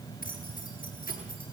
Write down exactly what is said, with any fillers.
(no speech)